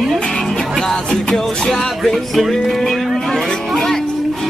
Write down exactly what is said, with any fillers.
Classical shot, baby.